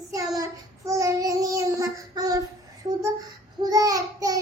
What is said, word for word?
Ama şurada, şurada